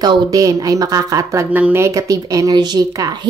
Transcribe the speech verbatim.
ikaw din ay makaka-attract ng negative energy ka.